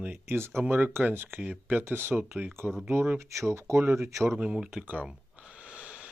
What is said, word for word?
Із американської п'ятисотої кордури в кольорі чорний мультикам.